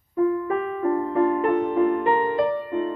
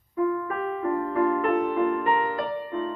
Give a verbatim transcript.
(no speech)